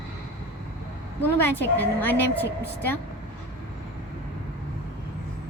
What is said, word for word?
Bunu ben çekmedim. Annem çekmişti.